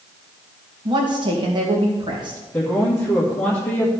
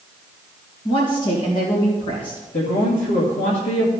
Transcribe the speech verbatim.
Once taken, they will be pressed. They're going through a quantity of